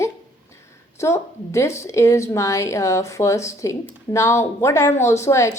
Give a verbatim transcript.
So this is my uh, first thing. Now what I am also actually